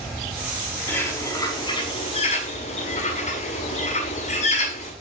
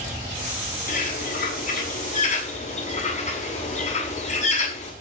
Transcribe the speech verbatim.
(no speech)